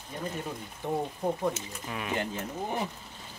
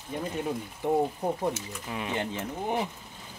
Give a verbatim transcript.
ยังไม่ได้รุ่นโตโคตรดีเลยเอียนเอียนโอ้